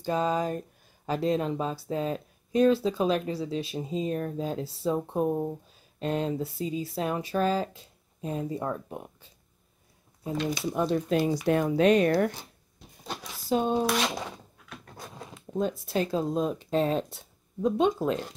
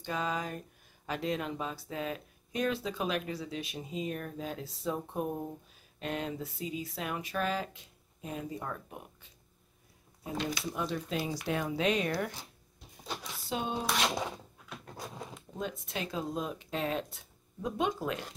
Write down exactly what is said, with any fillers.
guide. I did unbox that. Here's the collector's edition here. That is so cool. And the C D soundtrack and the art book. And then some other things down there. So let's take a look at the booklet.